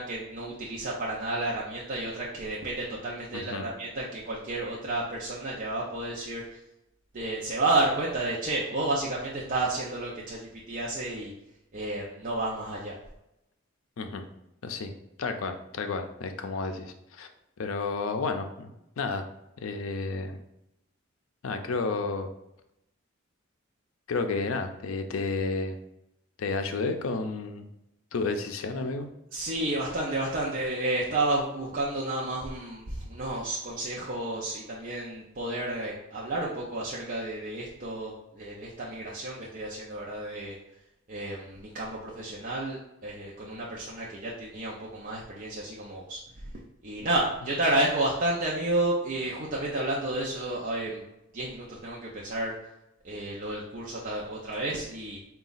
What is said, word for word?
que no utiliza para nada la herramienta y otra que depende totalmente de la uh-huh. herramienta, que cualquier otra persona ya va a poder decir, de, se va a dar cuenta de, che, vos básicamente estás haciendo lo que ChatGPT hace y eh, no va más allá. Uh-huh. Sí, tal cual, tal cual, es como decís. Pero bueno, nada, eh, nada creo, creo que nada, te, te, te ayudé con tu decisión, amigo. Sí, bastante, bastante. Eh, estaba buscando nada más un, unos consejos y también poder eh, hablar un poco acerca de, de esto, de, de esta migración que estoy haciendo, ¿verdad? De eh, mi campo profesional eh, con una persona que ya tenía un poco más de experiencia, así como vos. Y nada, yo te agradezco bastante, amigo. Y justamente hablando de eso, diez minutos tengo que pensar eh, lo del curso otra vez y